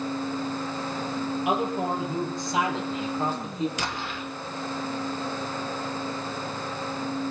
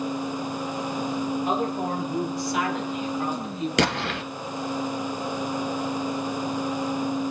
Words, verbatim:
Other forms moved silently across the field.